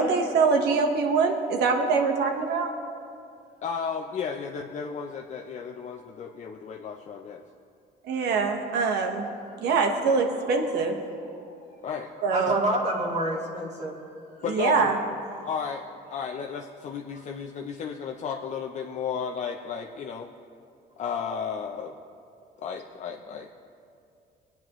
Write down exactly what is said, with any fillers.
They sell a G L P one? Is that what they were talking about? Um, yeah, yeah, they're, they're the ones that, that, yeah, they're the ones with the, yeah, with the weight loss drug, yes. Yeah, um, yeah, it's still expensive. Right. So, I thought a lot of them were expensive. But yeah. No, all right, all right. Let, let's. So we, we said we was gonna, we said we was going to talk a little bit more, like like you know, uh, like like like